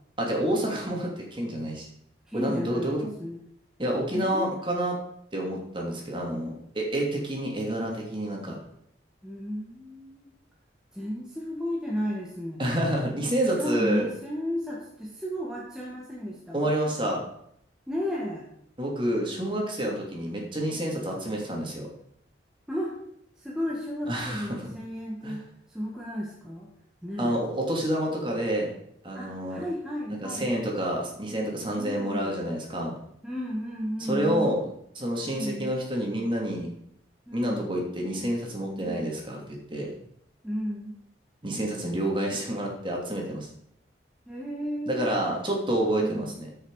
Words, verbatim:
あ、じゃあ大阪もだって県じゃないし。これなんでどう、どう、いや、沖縄かなって思ったんですけど、あの、絵、絵的に、絵柄的になんか、うん。全然覚えてないですね。二千しかも冊にせんさつってすぐ終わっちゃいませんでした？終わりました。ねえ。僕、小学生の時にめっちゃ二千冊集めてたんですよ。あ、すごい、小学生でにせんえんってすごくないですか？ねえ。あの、お年玉とかで、ああ、はいの、はいなんか1000はい。円とかにせんえんとか3000円もらうじゃないですか。うんうんそれを、その親戚の人にみんなに、みんなのとこ行ってにせんさつ持ってないですかって言って、うんうんうん。にせんさつに両替してもらって集めてます。へだかえ。ら、ちょっと覚えてますね。